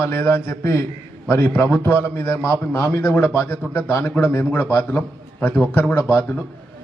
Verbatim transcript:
లేదా అని చెప్పి మరి ప్రభుత్వాల మీద మా మా మీద కూడా బాధ్యత ఉంటే దానికి కూడా మేము కూడా బాధ్యులం, ప్రతి ఒక్కరు కూడా బాధ్యులు.